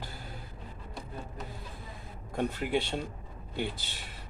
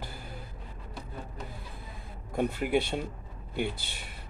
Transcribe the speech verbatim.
configuration page.